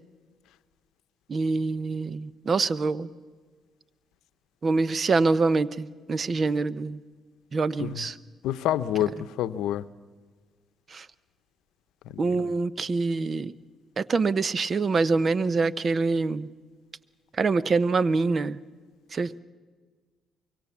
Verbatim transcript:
E, nossa, vou, vou me viciar novamente nesse gênero de joguinhos. Por favor, Cara. por favor. Cadê? Um que é também desse estilo, mais ou menos, é aquele... Caramba, que é numa mina. Você